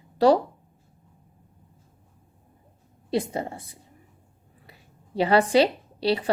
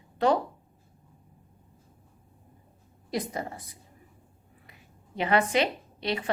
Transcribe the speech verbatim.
तो इस तरह से यहाँ से एक